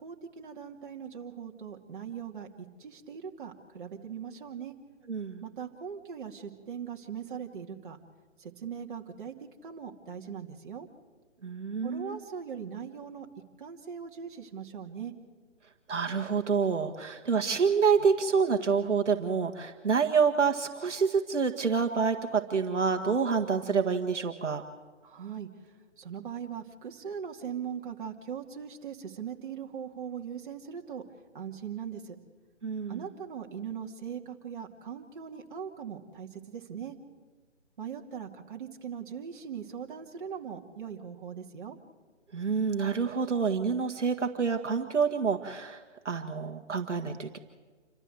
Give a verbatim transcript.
公的な団体の情報と内容が一致しているか比べてみましょうね。うん。また根拠や出典が示されているか、説明が具体的かも大事なんですよ。うフォロワーーん。数より内容の一貫性を重視しましょうね。なるほど。では、信頼できそうな情報でも、内容が少しずつ違う場合とかっていうのは、どう判断すればいいんでしょうか？はい。その場合は複数の専門家が共通して進めている方法を優先すると安心なんです。うあなたん。の犬の性格や環境に合うかも大切ですね。迷ったらかかりつけの獣医師に相談するのも良い方法ですよ。うーん、なるほど。犬の性格や環境にも、あの、考えないといけない。